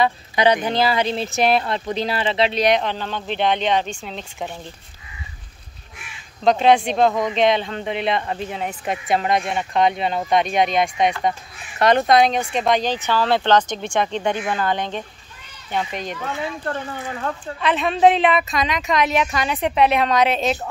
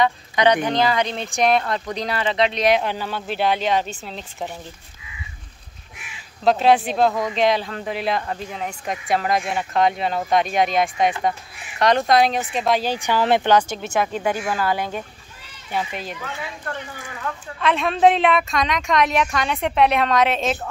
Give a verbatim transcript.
हरा धनिया, हरी मिर्चें और पुदीना रगड़ लिया है और नमक भी डाल लिया। अब इसमें मिक्स करेंगी। बकरा ज़िबा हो गया अल्हम्दुलिल्लाह। अभी जो है ना इसका चमड़ा जो है ना खाल जो है ना उतारी जा रही है आहिस्ता आहिस्ता। खाल उतारेंगे उसके बाद यही छाँव में प्लास्टिक बिछा के दरी बना लेंगे। यहाँ पे ये देखो अल्हम्दुलिल्लाह खाना खा लिया। खाने से पहले हमारे एक